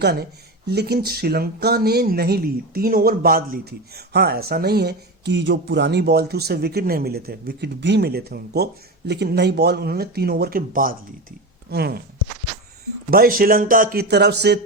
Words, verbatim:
श्रीलंका ने, लेकिन श्रीलंका ने नहीं ली, तीन ओवर बाद ली थी। हाँ, ऐसा नहीं है कि जो पुरानी बॉल थी उससे विकेट नहीं मिले थे, विकेट भी मिले थे उनको, लेकिन नई बॉल उन्होंने तीन ओवर के बाद ली थी। भाई श्रीलंका की तरफ से